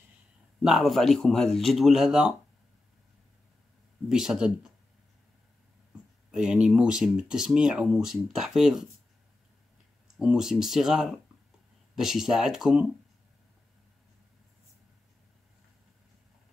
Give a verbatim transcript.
نعرض عليكم هذا الجدول هذا بصدد يعني موسم التسميع وموسم التحفيظ وموسم الصغار باش يساعدكم